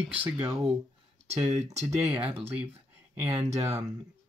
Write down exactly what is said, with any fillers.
weeks ago to today, I believe. And um,